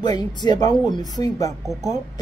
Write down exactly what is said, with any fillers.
gbogbo ẹ̀yin tí ẹ bá ń wò mí fún ìgbà àkọ́kọ́